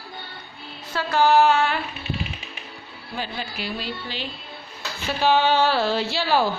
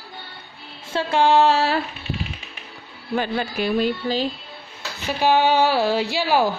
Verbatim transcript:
Circle. Vật vật kiểu mi please. Circle yellow.